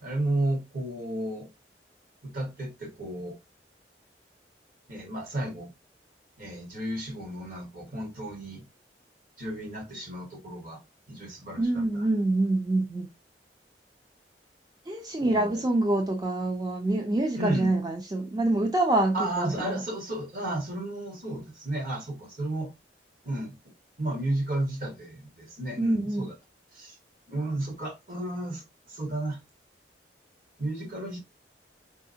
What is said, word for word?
あれもこう歌ってってこう、えー、まあ最後、えー、女優志望の女の子が本当に女優になってしまうところが非常に素晴らしかった。うんうんうんうん。天使にラブソングをとかはミュ、ミュージカルじゃないのかな、ちょっとまあでも歌は結あ構あ、あそそうそうあそれもそうですね。あそうかそれもうんまあミュージカル仕立てですね。ううんそうだ。うんそっかうんそうだな。ミュージカルじ